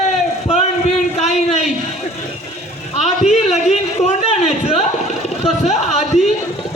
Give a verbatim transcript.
पण बिन काही नाही. आधी लगीन कोंडाण्याचं, तसं आधी